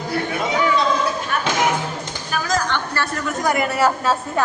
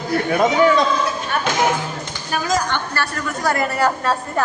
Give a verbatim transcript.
നമ്മള് അഫ്നാസിനെ കുറിച്ച് പറയുകയാണെങ്കിൽ അഫ്നാസ്